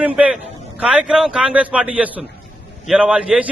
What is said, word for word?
నింపే కార్యక్రమం కాంగ్రెస్ పార్టీ చేస్తుంది. ఇలా వాళ్ళు చేసి